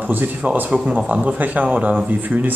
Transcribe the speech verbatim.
positive Auswirkungen auf andere Fächer oder wie fühlen die